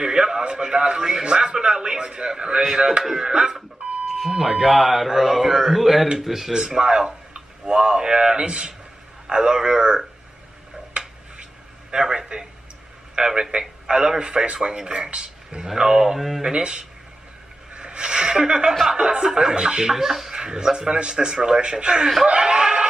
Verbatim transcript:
Yep. Last but not least. Last but not least. Last but oh my god, bro. Who edited this shit? Smile. Wow. Yeah. Finish. I love your everything. Everything. I love your face when you dance. Oh. Finish. Let's finish. Let's finish. Let's finish this relationship.